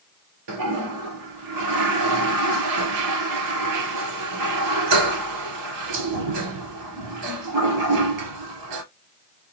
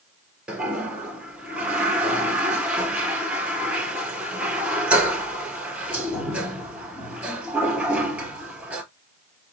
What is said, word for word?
(no speech)